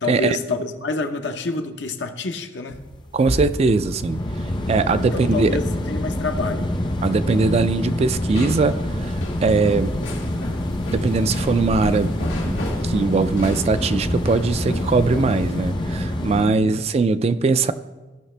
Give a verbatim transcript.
Talvez, talvez mais argumentativa do que estatística, né? Com certeza, assim. É, a Então depender, talvez tenha mais trabalho. a depender da linha de pesquisa, é, dependendo se for numa área que envolve mais estatística, pode ser que cobre mais, né? Mas, assim, eu tenho pensado.